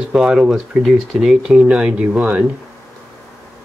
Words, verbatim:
This bottle was produced in eighteen ninety-one.